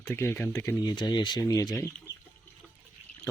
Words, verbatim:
থেকে এখান থেকে নিয়ে যাই, এসে নিয়ে যাই।